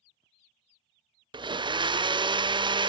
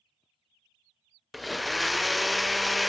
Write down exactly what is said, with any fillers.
(no speech)